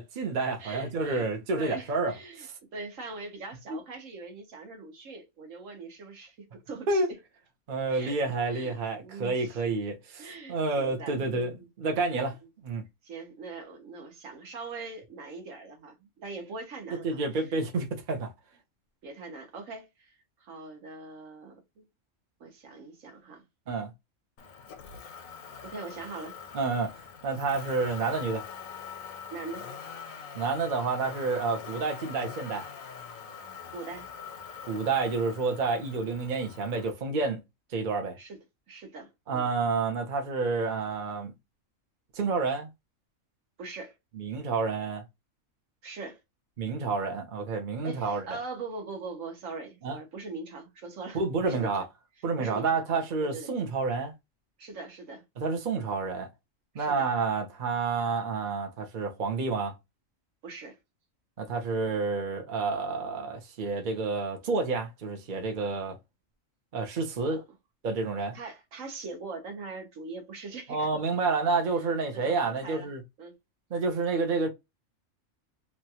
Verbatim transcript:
近代好像就是就这点事儿啊。对，范围比较小。我开始以为你想的是鲁迅，我就问你是不是有作品。呃，厉害厉害，可嗯，以可以。呃，对对对，那该你了。嗯，行，那那我想个稍微难一点儿的哈，但也不会太难哈，这这这别别别太难。别太难。OK，好的，我想一想哈。嗯 OK，我想好了，嗯嗯，那他是男的女的？男的，男的的话，他是呃古代、近代、现代。古代，古代就是说在一九零零年以前呗，就封建这一段儿呗。是的，是的，嗯，嗯、那他是呃清朝人、不是，明朝人、是，明朝人，OK，明哎，朝人。呃，不不不不不，sorry，sorry，啊，不是明朝，说错了，不不不是明朝，是明朝，不是明朝，不是明朝，那他是对对对，宋朝人。是的，是的，他是宋朝人。是的，那他啊、他是皇帝吗？不是，那他是呃写这个作家，就是写这个呃诗词呃，的这种人。他他写过，但他主业不是这个，哦，明白了，那就是那谁对，呀？那就猜了，是嗯，那就是那个这个